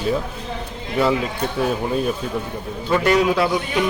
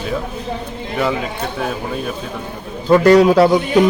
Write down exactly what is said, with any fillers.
ਲਿਆ ਬਿਆਨ ਲਿਖ ਕੇ ਤੇ ਹੁਣੇ ਹੀ ਐਫ ਆਈ ਆਰ ਦਰਜ ਕਰ ਦਿੱਤੀ। ਤੁਹਾਡੇ ਮੁਤਾਬਕ